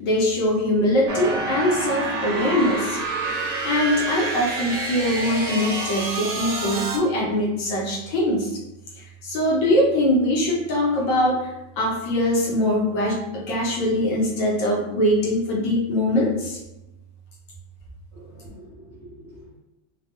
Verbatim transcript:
They show humility and self awareness, and I often feel more connected to people who admit such things. So, do you think we should talk about our fears more ques- casually instead of waiting for deep moments?